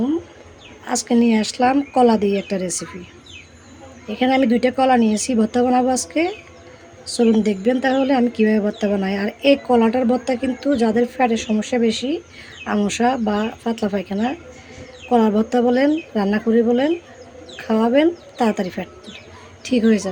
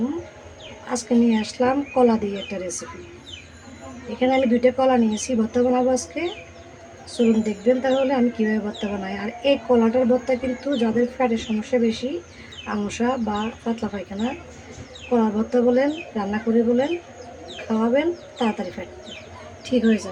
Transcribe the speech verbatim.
আজকে নিয়ে আসলাম কলা দিয়ে একটা রেসিপি। এখানে আমি দুইটা কলা নিয়েছি, ভর্তা বানাবো আজকে। চলুন দেখবেন তাহলে আমি কীভাবে ভর্তা বানাই। আর এই কলাটার ভর্তা কিন্তু যাদের ফ্যাটের সমস্যা বেশি, আমসা বা পাতলা পায়খানা, কলার ভর্তা বলেন, রান্না করে বলেন, খাওয়াবেন, তাড়াতাড়ি ফ্যাট ঠিক হয়ে যাবে।